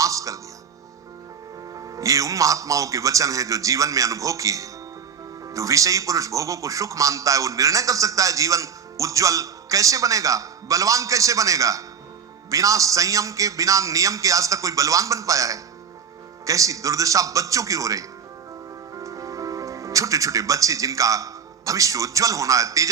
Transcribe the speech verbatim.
माफ कर दिया। ये उन महात्माओं के वचन हैं जो जीवन में अनुभव किए हैं। जो विषयी पुरुष भोगों को सुख मानता है वो निर्णय कर सकता है जीवन उज्जवल कैसे बनेगा, बलवान कैसे बनेगा। बिना संयम के, बिना नियम के आज तक कोई बलवान बन पाया है? कैसी दुर्दशा बच्चों की हो रही। छोटे छोटे बच्चे जिनका भविष्य उज्जवल होना है, तेज